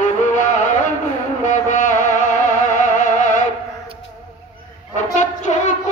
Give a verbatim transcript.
வாழ்கின்றவர்